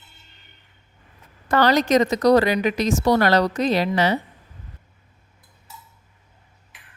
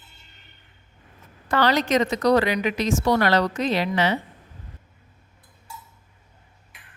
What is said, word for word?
தாளிக்கிறதுக்கு ஒரு ரெண்டு டீஸ்பூன் அளவுக்கு எண்ணெய்,